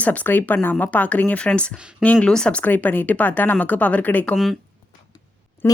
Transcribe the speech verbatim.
Subscribe பண்ணாமல் பார்க்குறீங்க friends. நீங்களும் சப்ஸ்கிரைப் பண்ணிவிட்டு பார்த்தா நமக்கு பவர் கிடைக்கும்.